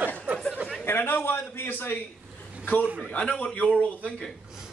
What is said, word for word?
And I know why the P S A called me. I know what you're all thinking.